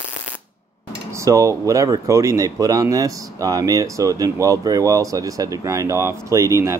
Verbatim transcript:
So whatever coating they put on this uh, made it so it didn't weld very well, so I just had to grind off plating that's